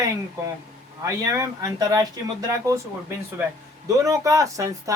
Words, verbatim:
बैंकों I am F अंतर्राष्ट्रीय मुद्रा कोष और विश्व बैंक दोनों का संस्था